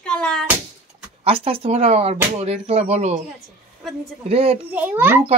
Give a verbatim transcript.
colour আস্তে আস্তে ভরাও আর বলো রেড কালার বলো ঠিক আছে এবার নিচে দাও রেড ব্লু